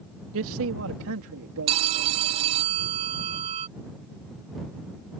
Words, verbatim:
Just see what a country it goes.